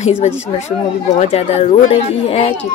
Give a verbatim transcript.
इस वजह से मेरी शुरू भी बहुत ज़्यादा रो रही है कि